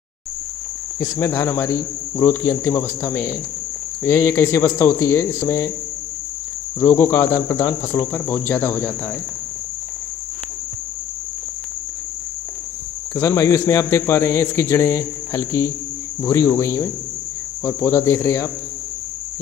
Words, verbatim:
इसमें धान हमारी ग्रोथ की अंतिम अवस्था में है। यह एक ऐसी अवस्था होती है इसमें रोगों का आदान प्रदान फसलों पर बहुत ज़्यादा हो जाता है। किसान भाइयों, इसमें आप देख पा रहे हैं इसकी जड़ें हल्की भूरी हो गई हैं और पौधा देख रहे हैं आप